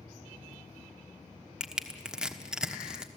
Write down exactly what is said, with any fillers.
(no speech)